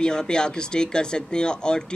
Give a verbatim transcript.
यहाँ पे आके स्टे कर सकते हैं और